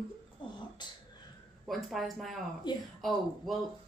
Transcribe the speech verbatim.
Art. What inspires my art? Yeah. Oh, well,